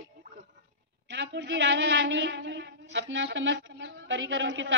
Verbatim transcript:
ठाकुर जी राधा रानी अपना समस्त परिकरों के साथ